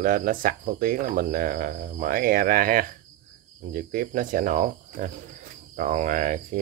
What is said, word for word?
lên nó sặc một tiếng là mình à, mở e ra ha, mình trực tiếp nó sẽ nổ ha. Còn à, khi